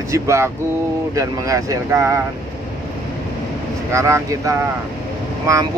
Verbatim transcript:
gaji baku dan menghasilkan. Sekarang kita mampu